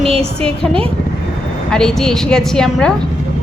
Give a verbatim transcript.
নিয়ে এসেছি এখানে। আর এই যে এসে গেছি আমরা